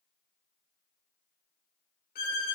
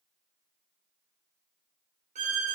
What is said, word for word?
(no speech)